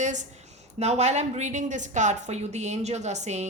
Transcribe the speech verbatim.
This now, while I'm reading this card for you, the angels are saying